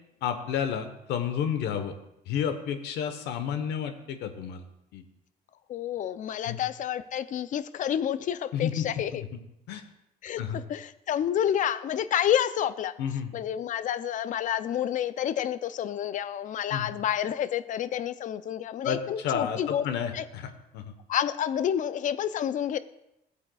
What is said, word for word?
आपल्याला समजून घ्यावं, ही अपेक्षा सामान्य वाटते का तुम्हाला? की हो, मला तर हं. असं वाटतं, की हीच खरी मोठी अपेक्षा आहे. समजून घ्या, म्हणजे काहीही असो आपलं. हं, हं. म्हणजे माझा आज मला आज मूड नाही, तरी त्यांनी तो समजून घ्यावा. मला आज हं. बाहेर जायचंय, तरी त्यांनी समजून घ्या. म्हणजे एकदम अच्छा, छोटी असं पण आहे. गोष्ट आहे. हं, हं. अग अगदी मग हे पण समजून घेत